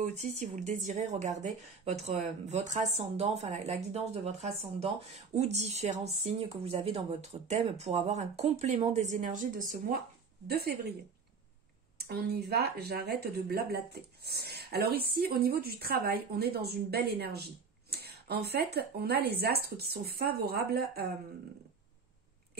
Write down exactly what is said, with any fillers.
Aussi, si vous le désirez, regardez votre, euh, votre ascendant, enfin la, la guidance de votre ascendant ou différents signes que vous avez dans votre thème pour avoir un complément des énergies de ce mois de février. On y va, j'arrête de blablater. Alors ici, au niveau du travail, on est dans une belle énergie. En fait, on a les astres qui sont favorables euh,